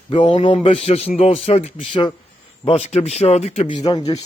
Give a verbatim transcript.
Bir on on beş yaşında olsaydık bir şey, başka bir şey aradık ya bizden geç.